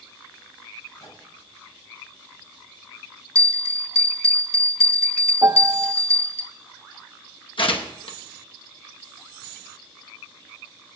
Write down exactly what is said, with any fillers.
(no speech)